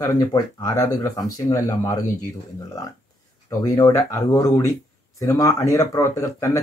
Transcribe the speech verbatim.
പുറത്തറിഞ്ഞപ്പോൾ ആരാധകരുടെ സംശയങ്ങളെല്ലാം മാറുകയും ചെയ്തു എന്നുള്ളതാണ്. ടൊവിനോയുടെ അറിവോടുകൂടി സിനിമാ അണിയറ പ്രവർത്തകർ തന്നെ